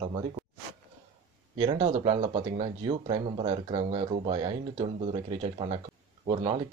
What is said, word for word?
அது மாதிரி இரண்டாவது பிளானில் பார்த்தீங்கன்னா ஜியோ பிரைம் மெம்பராக இருக்கிறவங்க ரூபாய் ஐநூற்றி ஒன்பது ரூபாய்க்கு ரீசார்ஜ் பண்ண ஒரு நாளைக்கு